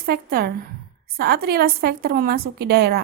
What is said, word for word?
vektor. Saat realize vektor memasuki daerah